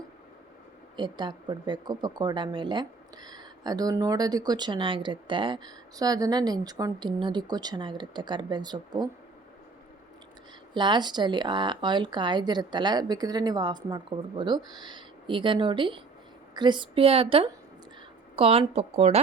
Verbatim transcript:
ಎತ್ತಾಕ್ಬಿಡ್ಬೇಕು ಪಕೋಡ ಮೇಲೆ. ಅದು ನೋಡೋದಕ್ಕೂ ಚೆನ್ನಾಗಿರುತ್ತೆ, ಸೊ ಅದನ್ನು ನೆಂಚ್ಕೊಂಡು ತಿನ್ನೋದಕ್ಕೂ ಚೆನ್ನಾಗಿರುತ್ತೆ ಕರ್ಬೇವಿನ ಸೊಪ್ಪು. ಲಾಸ್ಟಲ್ಲಿ ಆ ಆಯಿಲ್ ಕಾಯ್ದಿರುತ್ತಲ್ಲ, ಬೇಕಿದ್ರೆ ನೀವು ಆಫ್ ಮಾಡ್ಕೊಬಿಡ್ಬೋದು. ಈಗ ನೋಡಿ ಕ್ರಿಸ್ಪಿಯಾದ ಕಾರ್ನ್ ಪಕೋಡ